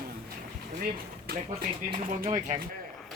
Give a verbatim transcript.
นี่เหล็กพลาสติกดินข้างบนก็ไม่แข็ง